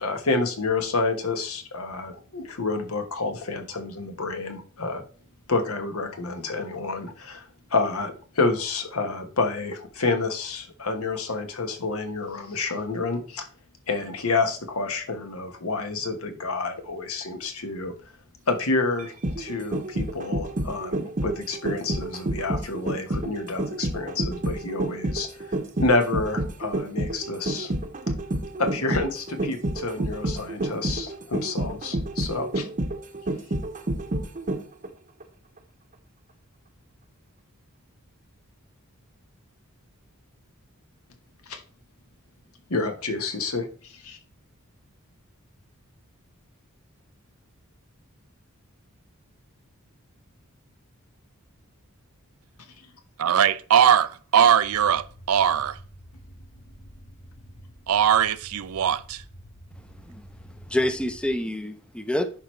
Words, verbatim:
a famous neuroscientist uh, who wrote a book called Phantoms in the Brain, a book I would recommend to anyone. Uh, it was uh, by famous uh, neuroscientist Vilayendra Ramachandran, and he asked the question of why is it that God always seems to appear to people um, with experiences of the afterlife, with near-death experiences, but he always never uh, makes this appearance to people, to neuroscientists themselves. So. You're up, J C C. All right, R, R, you're up, R. R if you want. J C C, you, you good?